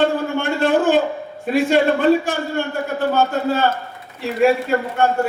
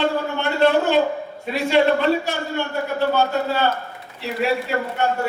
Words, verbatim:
ಮಾಡಿದವರು ಶ್ರೀಶೈಲ ಮಲ್ಲಿಕಾರ್ಜುನ ಅಂತಕ್ಕಂಥ ಮಾತನ್ನ ಈ ವೇದಿಕೆ ಮುಖಾಂತರ